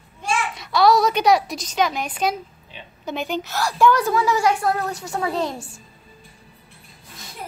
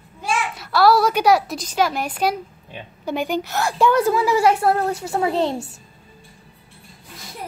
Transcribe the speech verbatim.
Oh, look at that. Did you see that May skin? Yeah. The May thing? That was the one that was accidentally released for Summer Games.